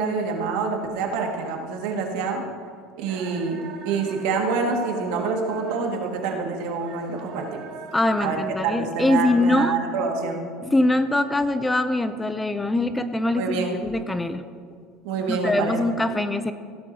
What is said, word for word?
videollamada, lo que sea, para que hagamos ese glaseado. Y, y si quedan buenos, y si no me los como todos, yo creo que tal vez les llevo uno y lo compartimos. Ay, me encantaría. Y si no, si no, en todo caso, yo hago y entonces le digo, Angélica, tengo listas de canela. Muy bien. Nos bebemos un café en ese